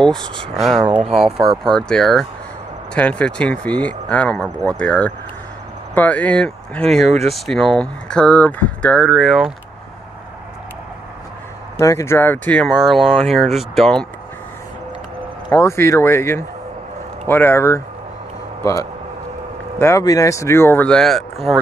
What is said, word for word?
Post, I don't know how far apart they are. ten, fifteen feet. I don't remember what they are. But in, anywho, just, you know, curb, guardrail. Then I can drive a T M R lawn here and just dump. Or feeder wagon. Whatever. But that would be nice to do over that. Over